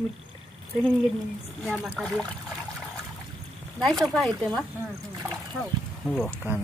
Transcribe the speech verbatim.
Pengen gini nyama tadi. Naik sofa itu mah. Hmm. Tahu. Oh, kan.